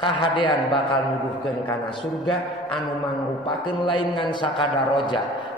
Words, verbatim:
kahadean bakal nuduhkeun kana surga anu mangrupakeun lain ngan sakadar roja